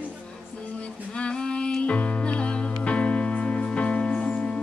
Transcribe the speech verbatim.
with my love.